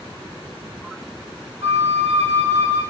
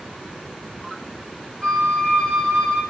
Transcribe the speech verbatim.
(no speech)